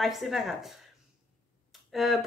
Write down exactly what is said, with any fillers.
Live, c'est pas grave. Euh,